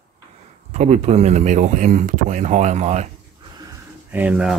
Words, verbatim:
Probably put them in the middle, in between high and low. And um,